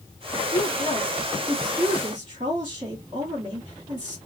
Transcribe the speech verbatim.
Deep Voice, he threw this troll shape over me and